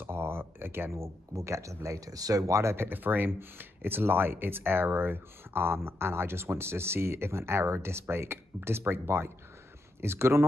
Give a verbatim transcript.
are, again, we'll, we'll get to them later. So why did I pick the frame? It's light, it's aero, um, and I just wanted to see if an aero disc brake, disc brake bike is good or not.